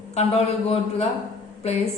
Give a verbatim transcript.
Control will go to the place.